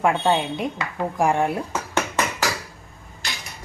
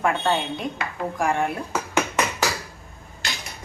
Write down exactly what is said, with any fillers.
పడతాయండి ఉప్పు కారాలు.